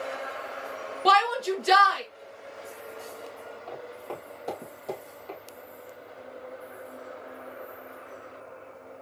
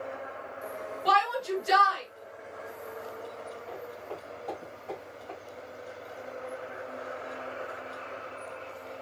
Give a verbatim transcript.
Why won't you die?